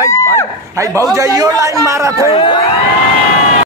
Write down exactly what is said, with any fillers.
भाई भाई भाई भाई लाइन मारा था।